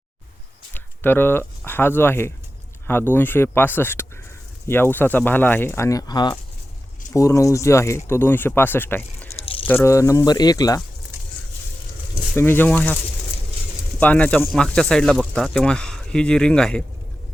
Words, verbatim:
तर हा जो आहे हा दोनशे पासष्ट या ऊसाचा भाला आहे आणि हा पूर्ण ऊस जो आहे तो दोनशे पासष्ट आहे. तर नंबर एकला तुम्ही जेव्हा ह्या पाण्याच्या मागच्या साईडला बघता तेव्हा ही जी रिंग आहे